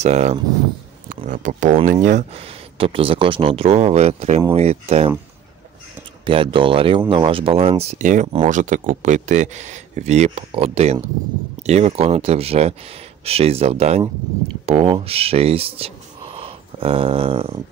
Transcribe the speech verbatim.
Це поповнення. Тобто за кожного друга ви отримуєте п'ять доларів на ваш баланс і можете купити віп один. І виконувати вже шість завдань по шість,